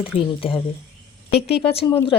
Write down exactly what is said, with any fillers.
ধুয়ে নিতে হবে। দেখতেই পাচ্ছেন বন্ধুরা